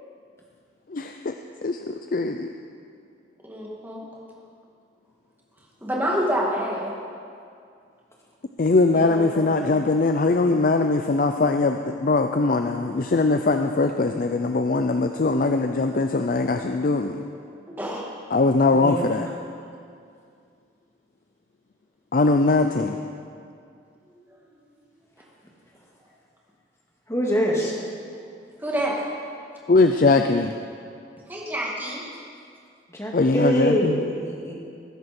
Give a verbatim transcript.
This shit's crazy. Mm-hmm. But now he got mad. And he was mad at me for not jumping in. How you gonna be mad at me for not fighting? Yeah, bro, come on now. You shouldn't have been fighting in the first place, nigga. Number one. Number two, I'm not gonna jump in something that ain't got shit to do with me. I was not wrong for that. I know nothing. Who's this? Who that? Who is Jackie? Hey, Jackie. Jackie. Oh, you know Jackie?